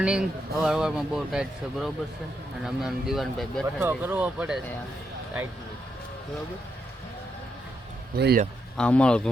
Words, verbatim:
સવાર સવારમાં બહુ ટાઈટ છે, બરોબર છે. અને અમે દીવાનભાઈ બેઠા કરવો પડે છે ટાઈટ, બરોબર. જોઈ લો આ અમારો